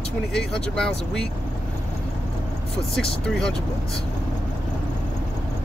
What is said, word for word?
twenty-eight hundred miles a week for sixty-three hundred bucks.